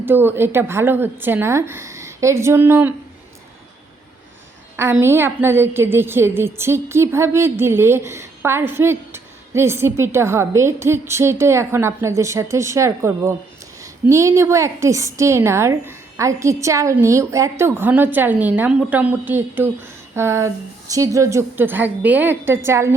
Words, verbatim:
তো এটা ভালো হচ্ছে না, এর জন্য আমি আপনাদেরকে দেখিয়ে দিচ্ছি কিভাবে দিলে পারফেক্ট রেসিপিটা হবে, ঠিক সেইটাই এখন আপনাদের সাথে শেয়ার করব। নিয়ে নেব একটি স্ট্রেনার, আর কি চালনি, এত ঘন চালনি না, মোটামুটি একটু ছিদ্রযুক্ত থাকবে একটা চালনি